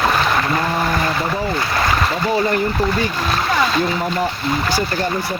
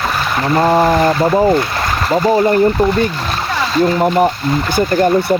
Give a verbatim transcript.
Mama babaw. Babaw lang yung tubig. Yung mama, isa Tagalog sa